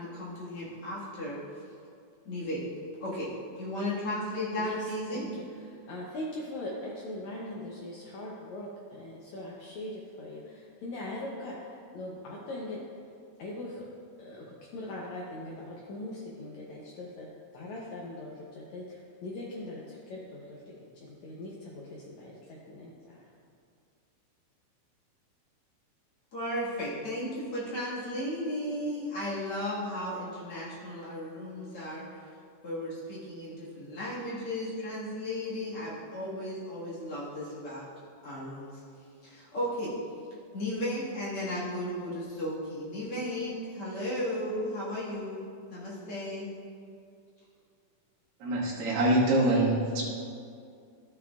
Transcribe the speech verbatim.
and come to him after Nive. Okay, you want to translate that, Yes, thank you. please? Uh, thank you for actually writing this. It's hard work, and so I appreciate it for you. 근데 아이로카 너 одоо ингээд айгүй их хөтөлмөр гаргаад ингээд авал хүмүүсийг ингээд ажиллуулаад дараалал амд олж одоо нэгэн дээр зөвлөд бодлоо гэж байна. Тэгээ нэг цаг үлээсэн баярлалаа гинэ. За. Perfect. Thank you for translating. I love how international our rooms are, where we're speaking in different languages, translating. I've always, always loved this about our rooms. Okay, Nivek, and then I'm going to go to Soki. Nivek, hello. How are you? Namaste. Namaste. How you doing?